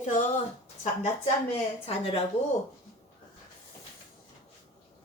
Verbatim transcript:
그래서 낮잠에 자느라고